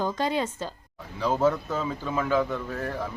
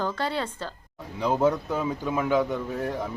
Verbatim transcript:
सहकार्य असतं. नवभारत मित्रमंडळातर्फे